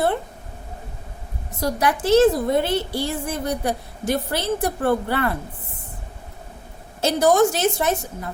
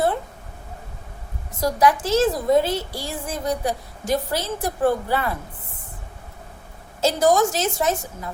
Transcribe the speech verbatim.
So that is very easy with different programs. In those days, right? Now